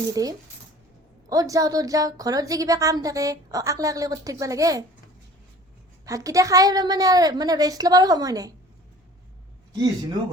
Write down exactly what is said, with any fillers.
নিদে অ'ত যাওঁ ত'ত যাওঁ ঘৰত যে কিবা কাম থাকে আকলে আকলে কৰি থাকিব লাগে ভাতকেইটা খাই মানে মানে ৰেষ্ট ল'বৰ সময় নাই কি